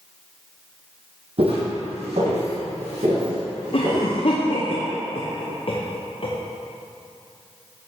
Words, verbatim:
(no speech)